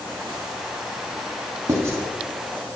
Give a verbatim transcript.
(no speech)